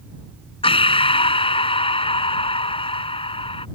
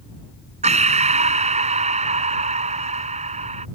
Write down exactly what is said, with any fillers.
(no speech)